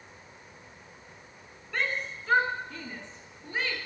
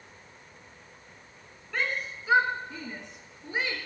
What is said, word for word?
Mister Penis, please